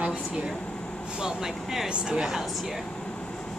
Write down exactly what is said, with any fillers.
House here. Well, my parents have yeah. a house here.